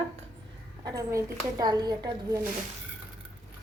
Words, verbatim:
আর আমি এদিকে ডালিয়াটা ধুয়ে নেব।